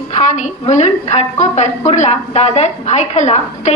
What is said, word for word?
खाणे म्हणून घाटकोपर, कुर्ला, दादर, भायखला